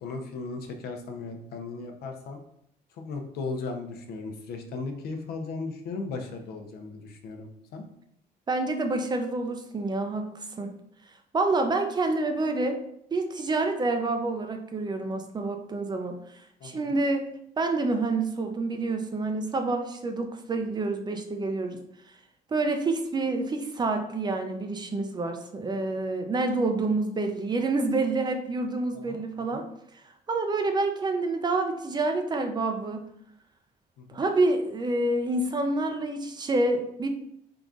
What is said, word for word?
Onun filmini çekersem, yönetmenliğini yaparsam çok mutlu olacağımı düşünüyorum. Süreçten de keyif alacağımı düşünüyorum. Başarılı olacağımı da düşünüyorum. Sen? Bence de başarılı olursun ya, haklısın. Valla ben kendimi böyle bir ticaret erbabı olarak görüyorum aslında baktığın zaman. Hı hı. Şimdi ben de mühendis oldum biliyorsun. Hani sabah işte dokuzda gidiyoruz, beşte geliyoruz. Böyle fix bir fix saatli yani bir işimiz var. Ee, nerede olduğumuz belli, yerimiz belli, hep Hı yurdumuz hı. belli falan. Ama böyle ben kendimi daha bir ticaret erbabı, Hı hı. daha bir e, insanlarla iç içe bir